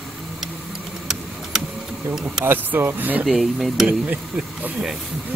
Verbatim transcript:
Eu gosto. Medei, medei. Ok.